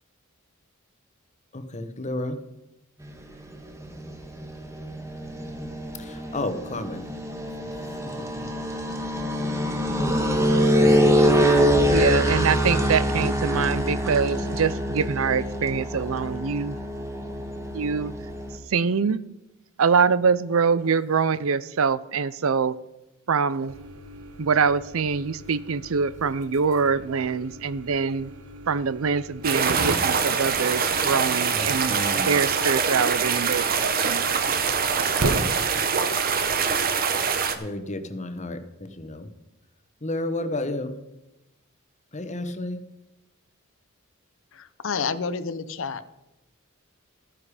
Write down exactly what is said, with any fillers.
Okay, Lyra. Oh, Carmen. Yeah, and I think that came to mind because just given our experience alone, you you've seen a lot of us grow. You're growing yourself, and so from what I was saying, you speak into it from your lens, and then from the lens of being a witness of others growing in their spirituality and their Very dear to my heart, as you know. Lyra, what about you? Hey, Ashley. Hi, I wrote it in the chat.